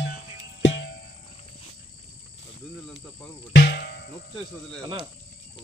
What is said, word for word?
దుందులంతా పగలు కొట్టి నొక్కి చేసి వదిలేదు.